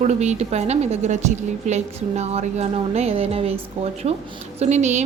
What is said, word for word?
ఇప్పుడు వీటిపైన మీ దగ్గర చిల్లీ ఫ్లేక్స్ ఉన్న ఆరిగానో ఉన్న ఏదైనా వేసుకోవచ్చు. సో నేను ఏం